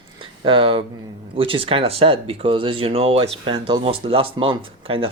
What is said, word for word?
um, which is kind of sad because, as you know, I spent almost the last month kind of